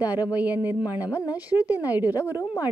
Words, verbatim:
ಧಾರಾವಾಹಿಯ ನಿರ್ಮಾಣವನ್ನು ಶ್ರುತಿ ನಾಯ್ಡುರವರು ಮಾಡಿ